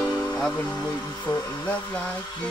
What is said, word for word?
I've been waiting for a love like you.